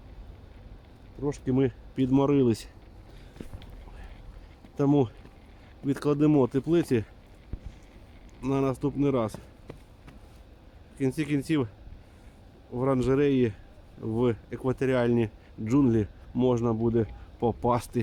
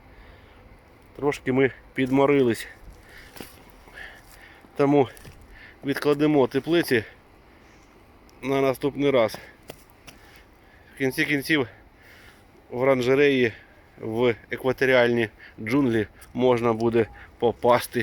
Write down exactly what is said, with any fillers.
Трошки ми підморились, тому відкладемо теплиці на наступний раз. В кінці кінців в оранжереї в екваторіальні джунглі можна буде попасти